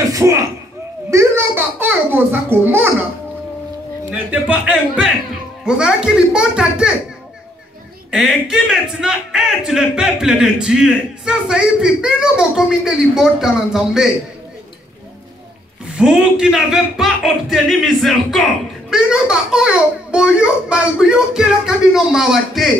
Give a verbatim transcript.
foi n'était pas un peuple et qui maintenant est le peuple de Dieu. Vous qui n'avez pas obtenu miséricorde,